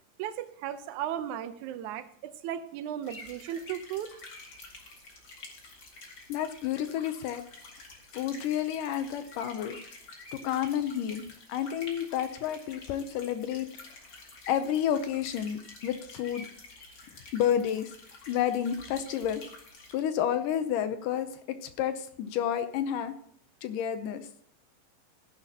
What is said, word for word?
Plus, it helps our mind to relax. It's like, you know, meditation through food. That's beautifully said. Food really has that power to calm and heal. I think that's why people celebrate every occasion with food, birthdays, wedding, festival. Food is always there because it spreads joy and ha- togetherness.